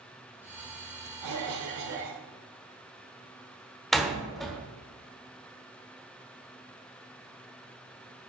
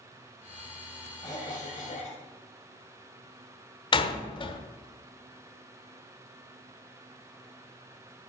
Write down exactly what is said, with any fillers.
(no speech)